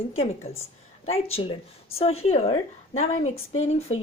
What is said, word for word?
in chemicals. Right children? So here now I am explaining for you